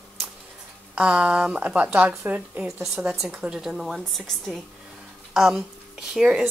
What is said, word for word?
Um, I bought dog food, so that's included in the one sixty. Um, here is